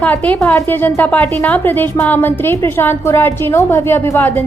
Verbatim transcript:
ખાતે ભારતીય જનતા પાર્ટીના પ્રદેશ મહામંત્રી પ્રશાંત કોરાટજીનો ભવ્ય અભિવાદન